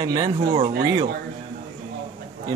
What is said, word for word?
Men who are real.